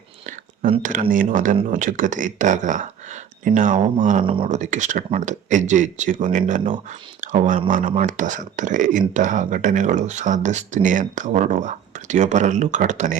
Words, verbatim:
ನಂತರ ನೀನು ಅದನ್ನು ಜಗ್ಗದೆ ಇದ್ದಾಗ ನಿನ್ನ ಅವಮಾನ ಮಾಡೋದಕ್ಕೆ ಸ್ಟಾರ್ಟ್ ಮಾಡ್ತಾರೆ. ಹೆಜ್ಜೆ ಹೆಜ್ಜೆಗೂ ನಿನ್ನನ್ನು ಅವಮಾನ ಮಾಡ್ತಾ ಸಾಕ್ತಾರೆ. ಇಂತಹ ಘಟನೆಗಳು ಸಾಧಿಸ್ತೀನಿ ಅಂತ ಹೊರಡುವ ಪ್ರತಿಯೊಬ್ಬರಲ್ಲೂ ಕಾಡ್ತಾನೆ